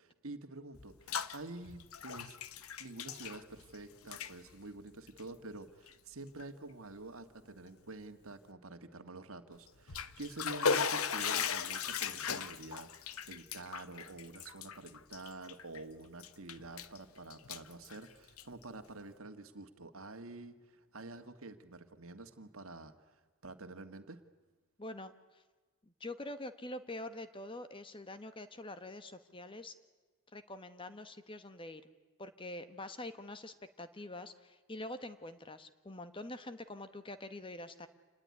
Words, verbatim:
Y te pregunto, hay pues ninguna ciudad es perfecta, pues muy bonitas y todo, pero siempre hay como algo a, a tener en cuenta, como para evitar malos ratos. ¿Qué sería algo que realmente te evitar, o, o una zona para evitar, o una actividad para, para, para no hacer, como para, para evitar el disgusto? ¿Hay, hay algo que, que me recomiendas como para, para tener en mente? Bueno, yo creo que aquí lo peor de todo es el daño que ha hecho las redes sociales recomendando sitios donde ir, porque vas ahí con unas expectativas y luego te encuentras un montón de gente como tú que ha querido ir hasta